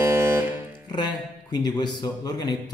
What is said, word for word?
Re, quindi questo l'organetto